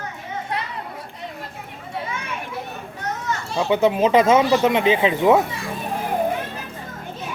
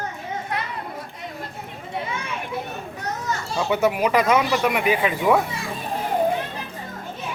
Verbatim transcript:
હા, પણ તમે મોટા થાવ ને તો તમને દેખાડીશું હો.